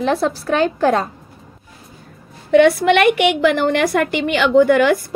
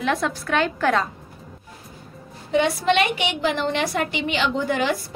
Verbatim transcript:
ला सबस्क्राइब करा। रसमलाई केक बनवण्यासाठी मी अगोदरच